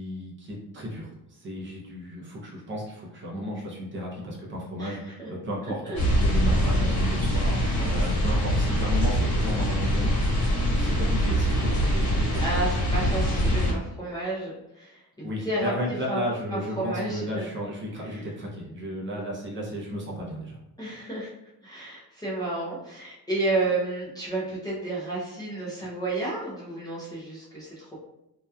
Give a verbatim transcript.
qui qui est très dur. C'est j'ai dû faut que je je pense qu'il faut qu'à un moment je fasse une thérapie parce que pain fromage, heu, peu importe le le soir, heu, peu importe si à un moment c'est présent dans ma vie, c'est compliqué, c'est très, très compliqué. Ah, c'est pas facile le pain fromage. Une Oui, là ouais, thérapie là là pain je pain je pense que fromage. là je suis en je vais cra je vais peut-être craquer. Je là là c'est là c'est je me sens pas bien déjà. C'est marrant et hem, tu as peut-être des racines savoyardes ou non, c'est juste que c'est trop?